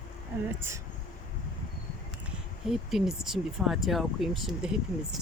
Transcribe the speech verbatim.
Evet. Hepimiz için bir Fatiha okuyayım şimdi. Hepimiz için.